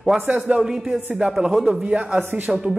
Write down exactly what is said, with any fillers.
O acesso da Olímpia se dá pela rodovia Assis Chateaubriand.